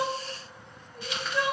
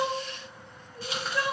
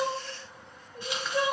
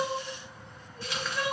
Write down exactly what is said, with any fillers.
(no speech)